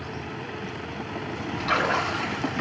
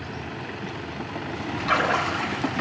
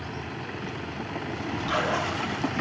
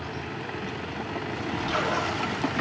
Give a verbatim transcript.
(no speech)